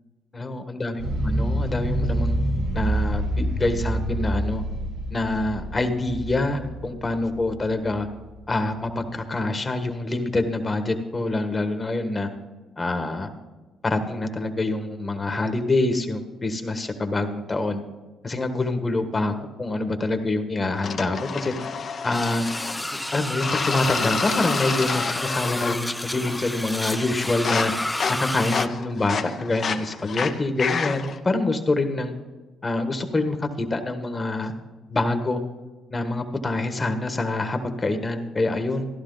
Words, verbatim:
Alam mo ang dami mong ano, ang dami mo namang nabigay sa'kin na ano, na idea kung paano ko talaga, ah, mapagkakasya yung limited na budget ko lalong-lalo na ngayon na, ah, parating na talaga yung mga holidays, yung Christmas tsaka Bagong Taon. Kasi nga gulong-gulo pa ako kung ano ba talaga yung ihahanda ko kasi, ah, alam mo yun 'pag tumatanda ka parang medyo nasasawa na rin kasi minsan yung mga usual na nakakain natin nung bata kagaya ng spaghetti, ganyan. Parang gusto rin ng, ah, gusto ko rin makakita ng mga bago na mga putahe sana sa hapagkainan kaya ayun.